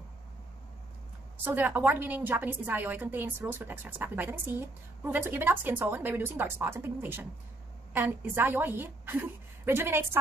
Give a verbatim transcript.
So the award-winning Japanese Izayoi contains rosefruit extracts packed with vitamin C, proven to even out skin tone by reducing dark spots and pigmentation. And Izayoi rejuvenates